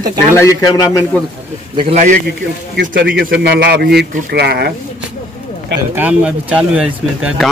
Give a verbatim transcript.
दिखलाइए cameraman को, दिखलाइए कि किस तरीके से नाला अभी टूट रहा है। काम अभी चालू है इसमें।